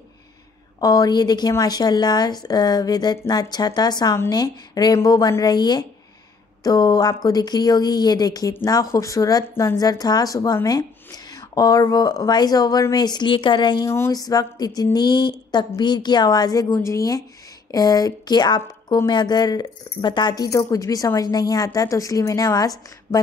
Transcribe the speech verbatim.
और ये देखिए माशाल्लाह वेदर इतना अच्छा था, सामने रेनबो बन रही है तो आपको दिख रही होगी। ये देखिए इतना खूबसूरत मंज़र था सुबह में। और वो वॉइस ओवर में इसलिए कर रही हूँ, इस वक्त इतनी तकबीर की आवाज़ें गूंज रही हैं कि आपको मैं अगर बताती तो कुछ भी समझ नहीं आता, तो इसलिए मैंने आवाज़ बंद